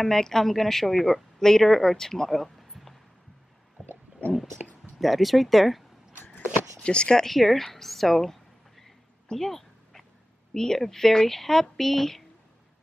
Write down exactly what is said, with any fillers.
I'm gonna show you later or tomorrow. And that is right there. Just got here, so yeah, we are very happy.